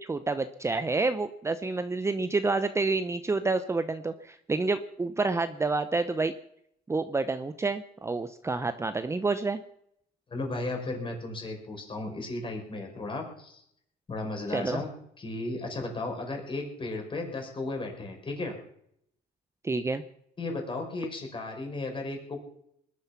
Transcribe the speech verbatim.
छोटा बच्चा है वो दसवीं मंजिल से नीचे तो आ सकता है क्योंकि नीचे होता है उसका बटन तो, लेकिन जब ऊपर हाथ दबाता है तो भाई वो बटन ऊंचा है और उसका हाथ वहां तक नहीं पहुंच रहा है। चलो भैया फिर मैं तुमसे एक पूछता हूँ, इसी टाइप में है थोड़ा, बड़ा मजेदार चलो सा। कि अच्छा बताओ, अगर एक पेड़ पे दस कौवे बैठे हैं, ठीक है, ठीक है। ये बताओ कि एक शिकारी ने अगर एक को